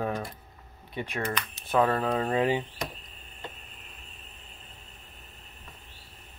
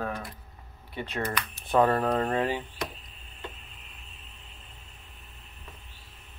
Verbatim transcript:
Uh, get your soldering iron ready.